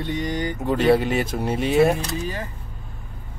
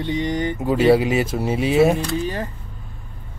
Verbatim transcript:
लिए गुड़िया के लिए चुन्नी ली है।